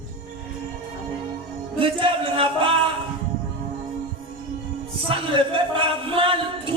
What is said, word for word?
Le diable n'a pas, ça ne le fait pas mal.